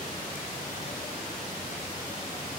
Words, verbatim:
(no speech)